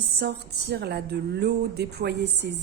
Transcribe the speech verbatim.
sortir là de l'eau, déployer ses